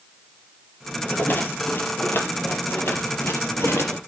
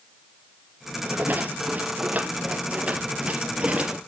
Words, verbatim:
(no speech)